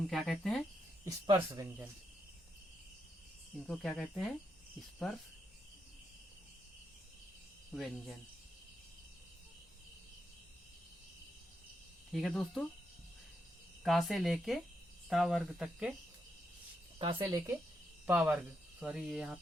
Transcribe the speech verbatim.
क्या कहते हैं? स्पर्श व्यंजन। इनको क्या कहते हैं? स्पर्श व्यंजन। ठीक है दोस्तों, का से लेके ता वर्ग तक के, का से लेके पा वर्ग, सॉरी ये यहाँ